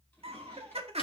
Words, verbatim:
(no speech)